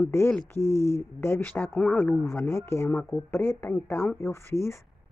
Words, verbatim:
dele que deve estar com a luva, né? Que é uma cor preta, então eu fiz